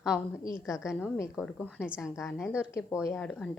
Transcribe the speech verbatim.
అవును, ఈ గగను మీ కొడుకు నిజంగానే దొరికిపోయాడు అంటూ